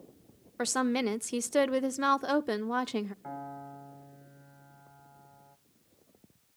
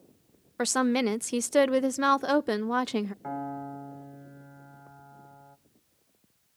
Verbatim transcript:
For some minutes, he stood with his mouth open, watching her.